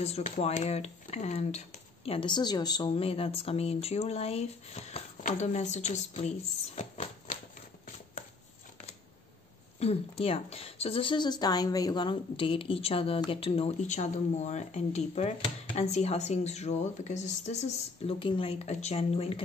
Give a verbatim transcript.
is required. And yeah, this is your soulmate that's coming into your life. Other messages, please. Yeah, so this is a time where you're gonna date each other, get to know each other more and deeper, and see how things roll, because this, this is looking like a genuine